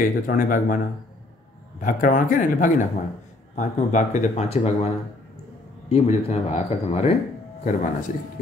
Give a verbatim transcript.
तो त्रणेय भागमाना भाग करवाना के एटले भागी नाखवाना पांचमो भाग के तो पांचे भागवाना ए मुजब भागाकार तमारे करवाना छे।